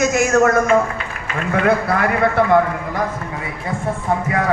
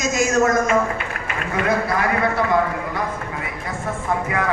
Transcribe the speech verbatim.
ചെയ്തുകൊള്ളുന്നു. Karyavattom മാറിയുള്ള Shrimati S S സംധ്യ